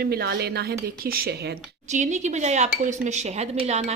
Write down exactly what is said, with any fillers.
मिला लेना है। देखिए शहद, चीनी की बजाय आपको इसमें शहद मिलाना